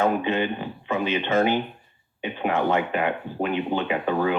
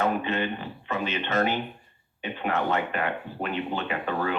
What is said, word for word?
sound good from the attorney. It's not like that when you look at the real